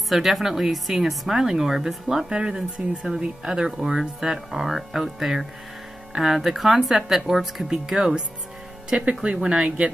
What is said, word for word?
So definitely seeing a smiling orb is a lot better than seeing some of the other orbs that are out there. Uh, the concept that orbs could be ghosts, typically when I get